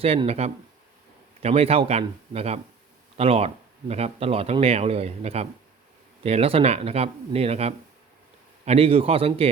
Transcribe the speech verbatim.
เส้นนะครับจะไม่เท่ากันนะครับตลอดนะครับตลอดทั้งแนวเลยนะครับจะเห็นลักษณะนะครับนี่นะครับอันนี้คือข้อสังเกต